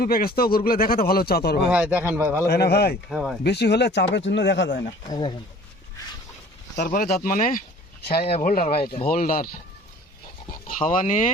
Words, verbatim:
Package তো গরুগুলো দেখাতে ভালো চাতর ভাই, দেখান ভাই ভালো না ভাই? হ্যাঁ ভাই, বেশি হলে চাপের জন্য দেখা যায় না। দেখেন তারপরে জাত মানে ভোল্ডার ভাই, এটা ভোল্ডার খাওয়া নিয়ে